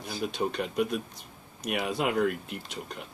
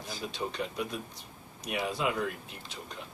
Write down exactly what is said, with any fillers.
and the toe cut, but the yeah, it's not a very deep toe cut.